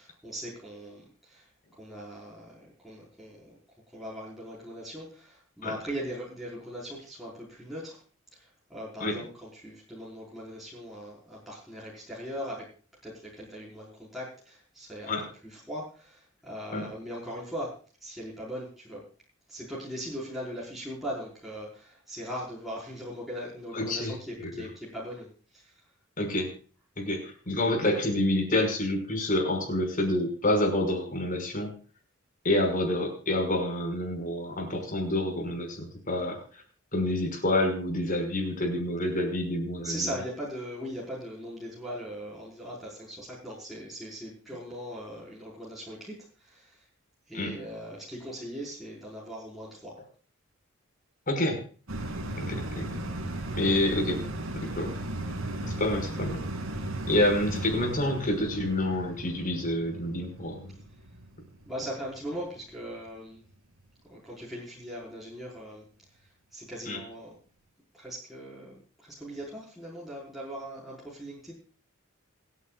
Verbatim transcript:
on sait qu'on qu'on a, qu'on, qu'on, qu'on va avoir une bonne recommandation. Bon, ouais. Après, il y a des, des recommandations qui sont un peu plus neutres. Euh, par oui. exemple, quand tu demandes une recommandation à un partenaire extérieur avec peut-être lequel tu as eu moins de contact, c'est ouais. un peu plus froid. Euh, ouais. Mais encore une fois, si elle n'est pas bonne, tu vois, c'est toi qui décides au final de l'afficher ou pas. Donc, euh, c'est rare de voir une recommandation okay. qui n'est qui est, qui est pas bonne. Ok. Ok. Donc, en fait, la crédibilité, elle se joue plus entre le fait de ne pas avoir de recommandations et avoir, des, et avoir un nombre important de recommandations. C'est pas comme des étoiles ou des avis où tu as des mauvais avis, des bons avis. C'est ça, il n'y a pas de, oui, il n'y a pas de nombre d'étoiles euh, en disant ah, tu as cinq sur cinq. Non, c'est, c'est, c'est purement euh, une recommandation écrite. Et mm. euh, ce qui est conseillé, c'est d'en avoir au moins trois. Ok. Ok. okay. Mais ok. C'est pas mal, c'est pas mal. Et euh, ça fait combien de temps que toi tu, non, tu utilises euh, LinkedIn pour... Bah, ça fait un petit moment, puisque euh, quand tu fais une filière d'ingénieur, euh, c'est quasiment mm. euh, presque, euh, presque obligatoire finalement d'avoir un, un profil LinkedIn.